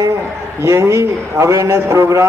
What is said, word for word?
यही awareness programme